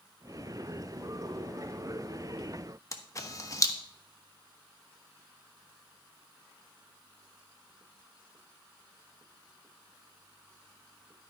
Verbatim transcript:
(no speech)